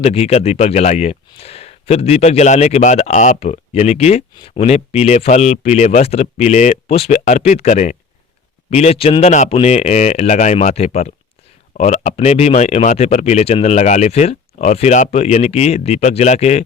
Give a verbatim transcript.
घी का दीपक जलाइए। फिर दीपक जलाने के बाद आप यानी कि उन्हें पीले फल, पीले वस्त्र, पीले पुष्प अर्पित करें। पीले चंदन आप उन्हें लगाएं माथे पर, और अपने भी माथे पर पीले चंदन लगा ले फिर और फिर आप यानी कि दीपक जला के